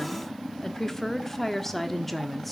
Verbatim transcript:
and preferred fireside enjoyments